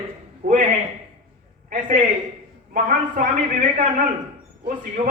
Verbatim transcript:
हुए हैं। ऐसे महान स्वामी विवेकानंद उस युवा